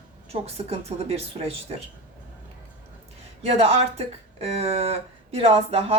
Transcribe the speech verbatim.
çok sıkıntılı bir süreçtir. Ya da artık e, biraz daha